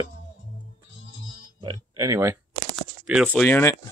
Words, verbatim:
But anyway, beautiful unit.